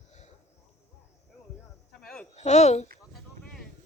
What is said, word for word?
Ừ.